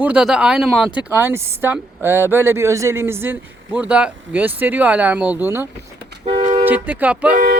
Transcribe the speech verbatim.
Burada da aynı mantık, aynı sistem. Ee, böyle bir özelliğimizin burada gösteriyor alarm olduğunu. Kilitli kapı